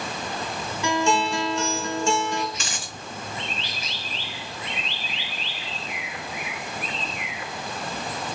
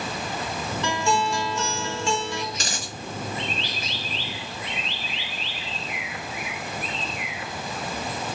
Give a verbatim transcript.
(no speech)